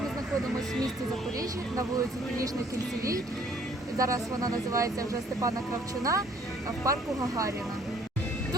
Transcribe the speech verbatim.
Ми знаходимося в місті Запоріжжя на вулиці Книжно-Кільцевій. Зараз вона називається вже Степана Кравчуна, в парку Гагаріна.